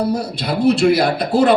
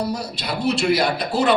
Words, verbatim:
જાગવું જોઈએ. આ ટકોર